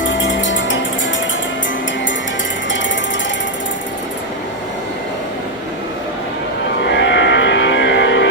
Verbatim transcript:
(no speech)